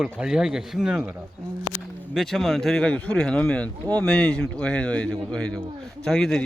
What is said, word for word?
그걸 관리하기가 힘드는 거라. 음. 몇 천만 원 들여가지고 수리해 놓으면 또 몇 년 있으면 또 해줘야 되고 또 해야 되고 자기들이